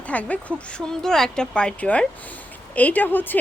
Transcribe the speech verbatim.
থাকবে খুব সুন্দর একটা পার্টি ওয়্যার। এইটা হচ্ছে